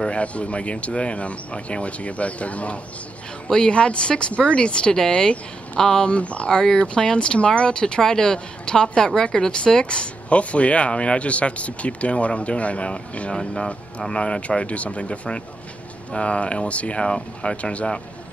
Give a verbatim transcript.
Very happy with my game today, and I'm, I can't wait to get back there tomorrow. Well, you had six birdies today. Um, are your plans tomorrow to try to top that record of six? Hopefully, yeah. I mean, I just have to keep doing what I'm doing right now. You know, and not, I'm not going to try to do something different, uh, and we'll see how, how it turns out.